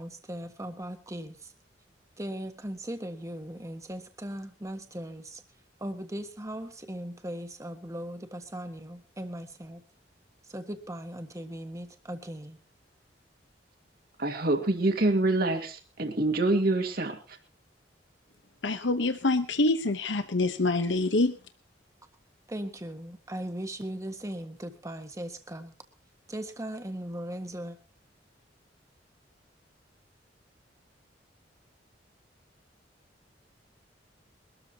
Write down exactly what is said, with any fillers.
staff about this. They consider you and Jessica masters of this house in place of Lord Bassanio and myself. So goodbye until we meet again. I hope you can relax and enjoy yourself. I hope you find peace and happiness, my lady. Thank you. I wish you the same. Goodbye, Jessica. Jessica and Lorenzo.